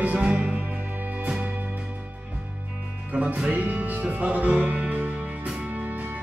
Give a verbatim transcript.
Comme un triste fardeau